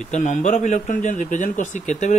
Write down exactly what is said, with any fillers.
तो number of electron gen represent करसी केते